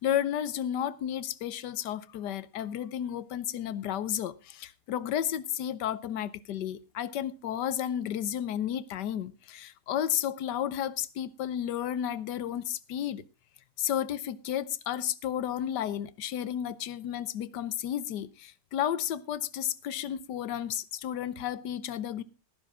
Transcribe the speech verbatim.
Learners do not need special software. Everything opens in a browser. Progress is saved automatically. I can pause and resume anytime. Also, cloud helps people learn at their own speed. Certificates are stored online. Sharing achievements becomes easy. Cloud supports discussion forums. Students help each other